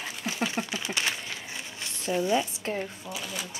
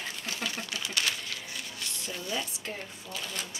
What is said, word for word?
So let's go for a little